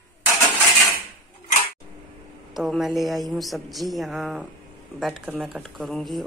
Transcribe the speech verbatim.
तो मैं ले आई हूँ सब्जी, यहाँ बैठकर मैं कट करूँगी।